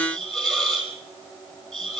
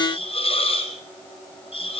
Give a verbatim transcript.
(no speech)